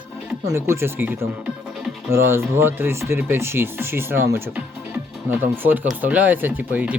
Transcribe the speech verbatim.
Ну, не куча, скільки там. Раз, два, три, чотири, п'ять, шість. Шість рамочок. Вона там фотка вставляється, типу, і ті